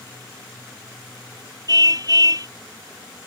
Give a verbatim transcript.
(no speech)